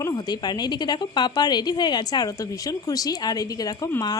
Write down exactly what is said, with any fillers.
কোনো হতেই পারে না। এদিকে দেখো পাপা রেডি হয়ে গেছে, আরও তো ভীষণ খুশি। আর এদিকে দেখো মা